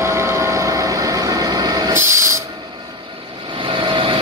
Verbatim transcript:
(no speech)